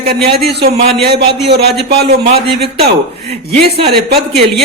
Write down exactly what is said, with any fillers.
न्यायाधीश हो, महान्यायवादी हो, राज्यपाल हो, महाधिवक्ता हो, ये सारे पद के लिए